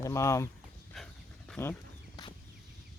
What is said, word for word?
Hey, Mom. Huh?